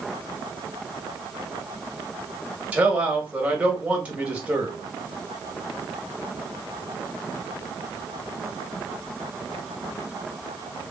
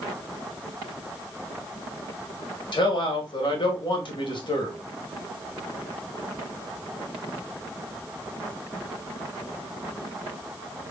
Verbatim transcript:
Tell Alf that I don't want to be disturbed.